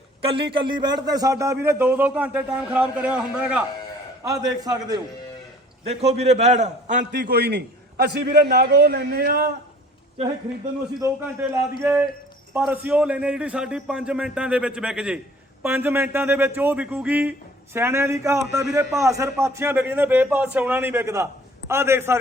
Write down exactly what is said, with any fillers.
ਕੱਲੀ ਕੱਲੀ ਬੈਠ ਤੇ ਸਾਡਾ ਵੀਰੇ ਦੋ ਦੋ ਘੰਟੇ ਟਾਈਮ ਖਰਾਬ ਕਰਿਆ ਹੁੰਦਾ ਹੈਗਾ। ਆਹ ਦੇਖ ਸਕਦੇ ਹੋ, ਦੇਖੋ ਵੀਰੇ ਬੈਠ ਆਂਤੀ ਕੋਈ ਨਹੀਂ। ਅਸੀਂ ਵੀਰੇ ਨਗ ਉਹ ਲੈਨੇ ਆ, ਚਾਹੇ ਖਰੀਦਣ ਨੂੰ ਅਸੀਂ ਦੋ ਘੰਟੇ ਲਾ ਦਈਏ, ਪਰ ਅਸੀਂ ਉਹ ਲੈਨੇ ਜਿਹੜੀ ਸਾਡੀ ਪੰਜ ਮਿੰਟਾਂ ਦੇ ਵਿੱਚ ਵਿਕ ਜੇ। ਪੰਜ ਮਿੰਟਾਂ ਦੇ ਵਿੱਚ ਉਹ ਵਿਕੂਗੀ। ਸਿਆਣਿਆਂ ਦੀ ਕਹਾਵਤ ਆ ਵੀਰੇ, ਭਾਅ ਸਿਰ ਪਾਥੀਆਂ ਵਿਕਦੀਆਂ ਨੇ, ਬੇਭਾਅ ਸਿਉਣਾ ਨਹੀਂ ਵਿਕਦਾ। ਆਹ ਦੇਖ ਸਕਦੇ